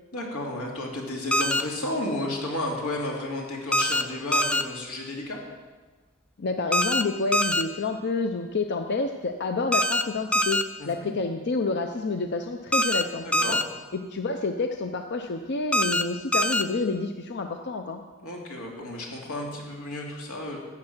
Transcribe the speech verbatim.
D'accord, ouais. Tu aurais peut-être des exemples récents où justement un poème a vraiment déclenché un débat à cause d'un sujet délicat? Mais par exemple, des poèmes de Flampeuse ou Kate Tempest abordent la transidentité, la Mhm. précarité ou le racisme de façon très directe en plus, hein. D'accord. Et tu vois, ces textes ont parfois choqué, mais ils ont aussi permis d'ouvrir des discussions importantes, hein. Ok, ouais, bon, mais je comprends un petit peu mieux tout ça. euh,